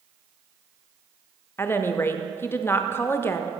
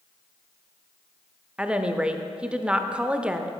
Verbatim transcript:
At any rate, he did not call again,